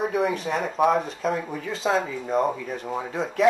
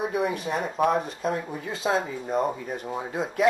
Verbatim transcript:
We're doing Santa Claus is coming. Would your son, you know, he doesn't want to do it. Guess